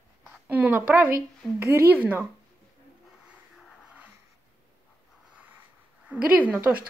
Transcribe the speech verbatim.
му направи гривна. Гривна, точно така.